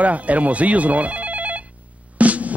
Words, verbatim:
Hermosillo, Sonora.